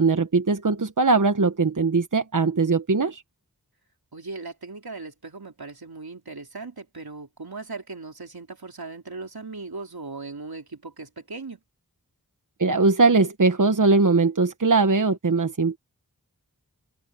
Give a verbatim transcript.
donde repites con tus palabras lo que entendiste antes de opinar. Oye, la técnica del espejo me parece muy interesante, pero ¿cómo hacer que no se sienta forzada entre los amigos o en un equipo que es pequeño? Mira, usa el espejo solo en momentos clave o temas